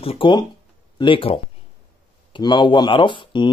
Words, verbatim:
لكم ليكرون كما هو معروف.